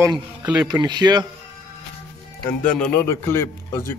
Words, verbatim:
one clip in here, and then another clip as you